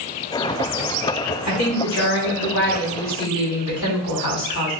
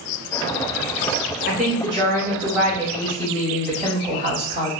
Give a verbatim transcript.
I think the jar in the way is he meaning the chemical house called